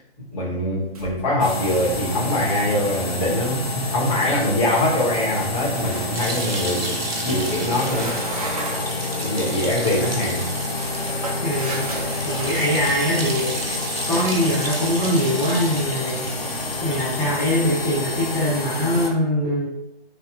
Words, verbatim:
Mình mình phối hợp vừa truyền thống bài A vô là mình định lắm, không phải là mình giao hết cho Re làm hết, mình phải là người điều khiển nó nữa. Về dự án về khách hàng. Cái a i đó thì có nhiều nó không có nhiều quá, nhưng mà làm sao để truyền là cái tên mà nó